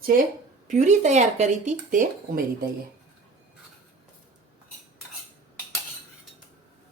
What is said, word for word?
જે પ્યુરી તૈયાર કરી હતી તે ઉમેરી દઈએ.